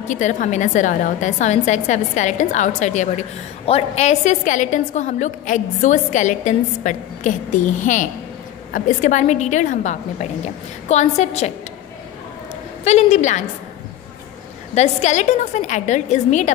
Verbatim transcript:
की तरफ हमें नज़र आ रहा होता है। Some insects have skeletons outside their body, और ऐसे स्केलेटन्स को हम लोग एक्सोस्केलेटन्स पर कहते हैं। अब इसके बारे में डिटेल हम बाद में पढ़ेंगे। Concept checked, fill in the blanks. The skeleton of an adult is made